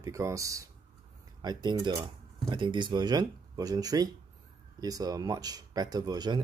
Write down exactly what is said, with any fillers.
because I think the I think this version, version three, is a much better version